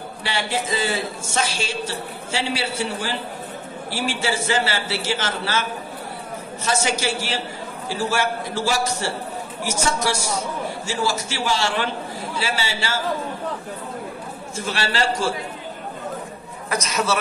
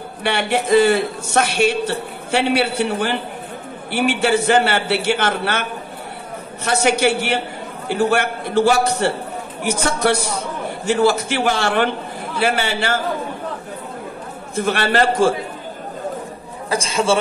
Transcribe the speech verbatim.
صحيت تنمير تنون يمدر الزمان دقي غارنا خاصكي الوقت يتقص ذي الوقت وارن لما أنا تبغى ماكل أتحضر